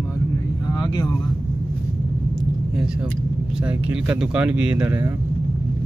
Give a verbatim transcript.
मालूम नहीं, हाँ आगे होगा। ये सब साइकिल का दुकान भी इधर है।